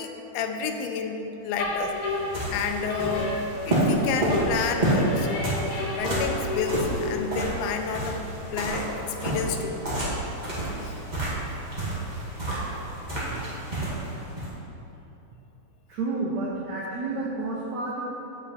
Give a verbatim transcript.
everything in life does. And uh, if we can plan buildings bills, and then why not a plan experience too? True, but actually the cost part